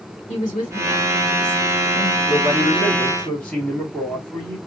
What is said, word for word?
He was with me. Nobody remembers, so it seemed immoral for you.